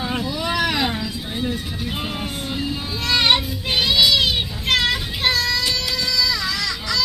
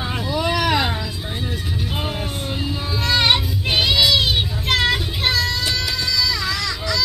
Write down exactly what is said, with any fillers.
Oh, Steiner is coming for us.